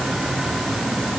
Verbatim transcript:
(no speech)